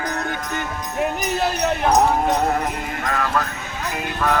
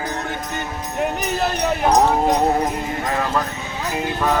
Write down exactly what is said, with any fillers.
Om Namah Shivaya.